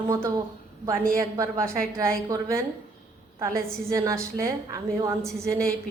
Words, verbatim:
মতো বানিয়ে একবার বাসায় ট্রাই করবেন, তাহলে সিজন আসলে আমি ওয়ান সিজনে এই